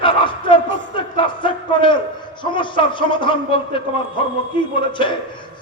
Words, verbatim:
রাষ্ট্রের প্রত্যেকটা সেক্টরের সমস্যার সমাধান বলতে তোমার ধর্ম কি বলেছে?